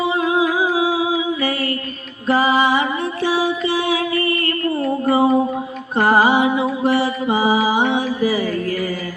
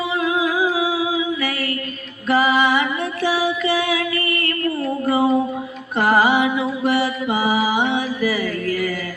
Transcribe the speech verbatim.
காணத்தகனி முகம் காணுவர் பாதைய